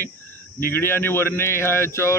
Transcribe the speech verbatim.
निगडी आणि वर्णे ह्या याच्यावर